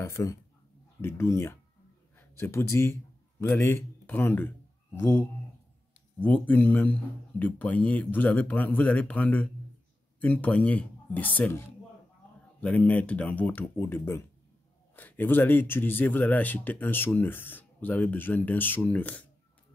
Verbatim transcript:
la fin de Dunia. C'est pour dire, vous allez prendre vos, vos une main de poignée, vous, avez, vous allez prendre une poignée de sel. Vous allez mettre dans votre eau de bain. Et vous allez utiliser, vous allez acheter un seau neuf. Vous avez besoin d'un seau neuf.